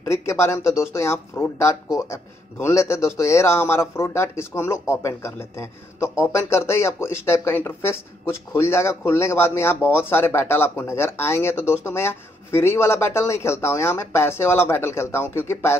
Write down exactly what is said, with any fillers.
Trick के बारे में। तो दोस्तों यहाँ फ्रूट डार्ट को ढूंढ लेते हैं। दोस्तों ये रहा हमारा फ्रूट डार्ट, इसको हम लोग ओपन कर लेते हैं। तो ओपन करते ही आपको इस टाइप का इंटरफेस कुछ खुल जाएगा। खुलने के बाद में यहाँ बहुत सारे बैटल आपको नजर आएंगे। तो दोस्तों मैं यहाँ फ्री वाला बैटल नहीं खेलता हूँ, यहाँ मैं पैसे वाला बैटल खेलता हूँ, क्योंकि पैसे